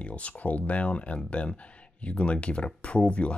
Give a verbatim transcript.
You'll scroll down and then you're gonna give it a proof. You'll